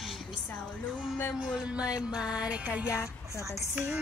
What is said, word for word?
Isaw lumay mulmay mare kayak sa